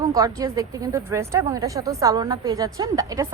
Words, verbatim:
এবং গর্জিয়াস দেখতে কিন্তু ড্রেসটা, এবং এটার সাথে সালোয়ারটা পেয়ে যাচ্ছেন। এটা